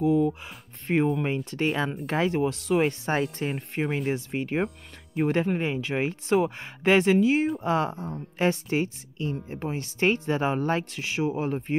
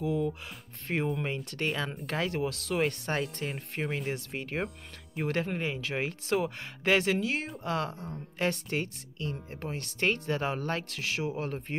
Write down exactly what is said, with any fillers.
go filming today, and guys, it was so exciting filming this video. You will definitely enjoy it. So there's a new uh, um, estate in Ebonyi State that I would like to show all of you.